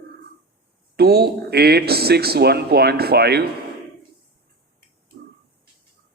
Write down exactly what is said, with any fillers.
two eight six one point five